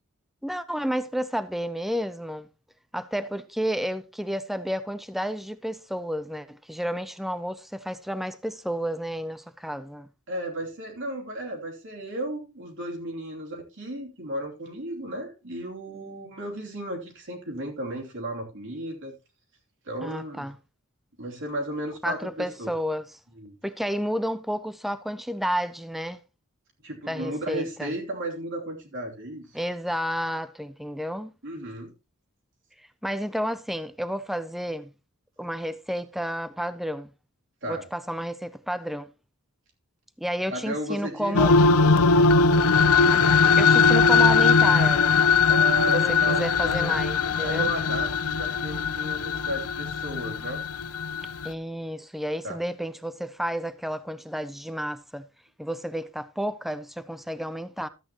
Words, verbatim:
Não, é mais para saber mesmo, até porque eu queria saber a quantidade de pessoas, né? Porque geralmente no almoço você faz para mais pessoas, né, aí na sua casa. É, vai ser, não, vai- é, vai ser eu, os dois meninos aqui que moram comigo, né? E o meu vizinho aqui que sempre vem também filar uma comida. Ah, Então, tá. vai ser mais ou menos quatro Quatro pessoas. pessoas. Porque aí muda um pouco só a quantidade, né, Tipo, da não muda a receita. receita, mas muda a quantidade, é isso? Exato, entendeu? Uhum. Mas então, assim, eu vou fazer uma receita padrão. Vou te Tá. passar uma receita padrão. E aí eu te Padrão ensino você como, diz. eu te ensino como aumentar ela, se você Ah, quiser tá. fazer mais, entendeu? Ah, tá. De acordo com a quantidade de pessoas, né? Isso. E aí, se de Tá. repente você faz aquela quantidade de massa e você vê que tá pouca, aí você já consegue aumentar.